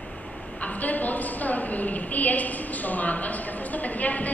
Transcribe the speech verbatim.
Αυτό υπόθεσε τον ορκιμουργητή η αίσθηση της ομάδας, καθώς τα παιδιά αυτά